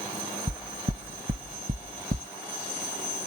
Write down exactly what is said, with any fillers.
(no speech)